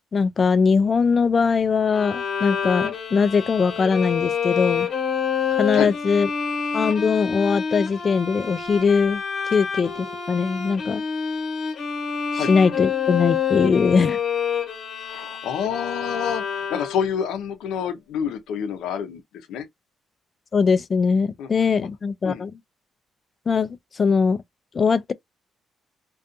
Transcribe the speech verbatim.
なんか日本の場合は、なんかなぜかわからないんですけど、はい。必ず半分終わった時点でお昼休憩っていうかね、なんかはい。しないといけないっていう。ああ、なんかそういう暗黙のルールというのがあるんですね。そうですね。うん。で、ま、なんか、うん。まあ、その、終わって